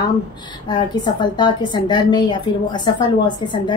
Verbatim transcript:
काम की सफलता के संदर्भ में या फिर वो असफल हुआ उसके संदर्भ